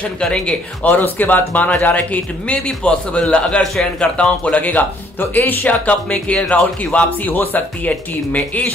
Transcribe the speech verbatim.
करेंगे और उसके बाद माना जा रहा है कि इट मे बी पॉसिबल, अगर चयनकर्ताओं को लगेगा तो एशिया कप में केएल राहुल की वापसी हो सकती है टीम में।